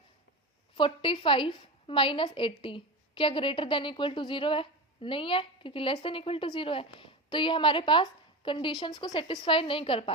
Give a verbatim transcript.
Forty five minus eighty क्या greater than equal to zero है? नहीं है, क्योंकि less than equal to zero है। तो ये हमारे पास कंडीशंस को सेटिस्फाई नहीं कर पा